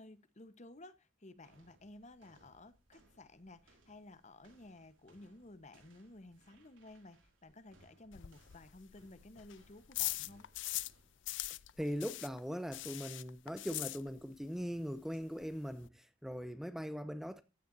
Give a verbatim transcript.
nơi lưu trú đó thì bạn và em á, là ở khách sạn nè, hay là ở nhà của những người bạn, những người hàng xóm thân quen vậy? Bạn có thể kể cho mình một vài thông tin về cái nơi lưu trú của bạn không? Thì lúc đầu á là tụi mình nói chung là tụi mình cũng chỉ nghe người quen của em mình rồi mới bay qua bên đó